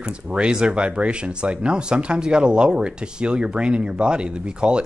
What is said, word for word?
raise their vibration. It's like, no, sometimes you got to lower it to heal your brain and your body. We call it